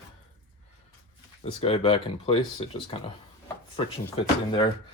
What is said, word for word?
this guy back in place. It just kind of friction fits in there.